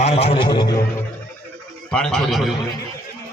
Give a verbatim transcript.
પાણી છોડી દો પાણી છોડી દો